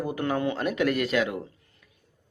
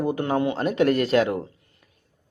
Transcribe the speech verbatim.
పోతున్నాము అని తెలియజేశారు.